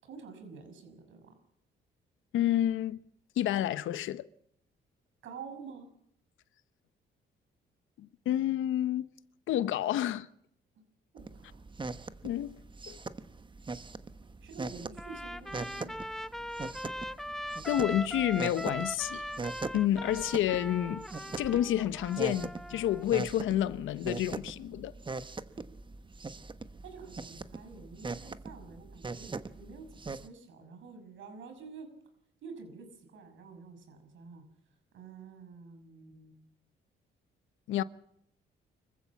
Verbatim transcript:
通常是圆形的，对吗？嗯，一般来说是的。高吗？嗯，不高。嗯，是个文具相关的吗？跟文具没有关系。嗯，而且你这个东西很常见，就是我不会出很冷门的这种题目的。但是很难猜，因为它范围感觉也没有特别小，然后然后然后就又又整一个奇怪，让我让我想一下哈，嗯，你要